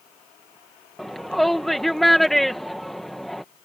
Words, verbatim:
Oh, the humanities!